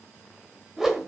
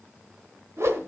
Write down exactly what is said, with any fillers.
(no speech)